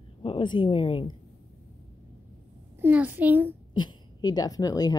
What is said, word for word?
What was he wearing? Nothing. He definitely had